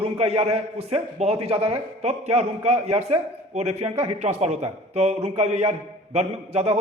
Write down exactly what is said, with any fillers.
Room का ER है उससे बहुत ही ज़्यादा है, तब क्या रूम का ईआर से वो रेफ्रिजरेंट का हीट ट्रांसफर होता है। तो रूम का जो ईआर गर्म ज़्यादा